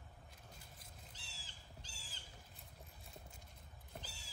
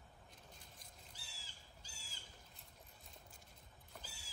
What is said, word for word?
(no speech)